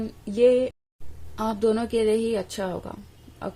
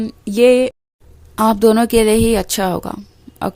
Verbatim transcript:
ये आप दोनों के लिए ही अच्छा होगा।